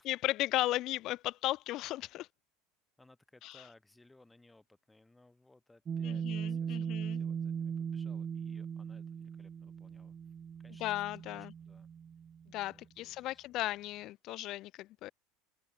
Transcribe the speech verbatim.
Не пробегала мимо, подталкивала, да. Она такая: "Так, зелёный, неопытный, ну вот опять Мгм, сейчас я что-то мгм. делать за ними". Побежала, и она это великолепно выполняла. Конечно, если Да, да. сразу, да, Да, такие такое есть. собаки, да, они тоже, они как бы